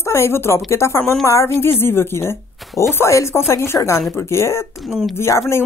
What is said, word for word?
também, viu, tropa? Porque tá formando uma árvore invisível aqui, né? Ou só eles conseguem enxergar, né? Porque não vi árvore nenhuma.